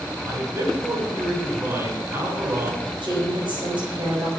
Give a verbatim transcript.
I very well agree with Ryan. Alvarado. J D says Canada